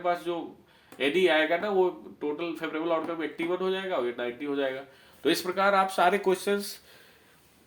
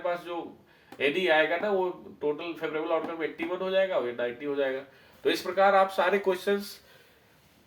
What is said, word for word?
पास जो एनी आएगा ना वो टोटल फेवरेबल आउटकम इक्यासी हो जाएगा, वो नब्बे हो जाएगा। तो इस प्रकार आप सारे क्वेश्चंस